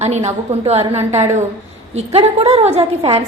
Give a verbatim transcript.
అని నవ్వుకుంటూ అరుణ్ అంటాడు. ఇక్కడ కూడా రోజాకి ఫ్యాన్స్